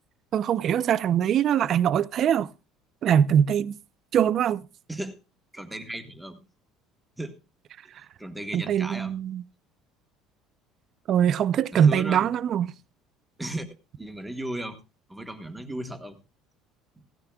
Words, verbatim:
Tôi không hiểu sao thằng Lý nó lại nổi thế không? Làm content chôn quá không? Content hay thiệt không? Content gây tranh cãi không? Tôi không thích content đó lắm không? Nhưng mà nó vui không? Không phải công nhận nó vui thật không?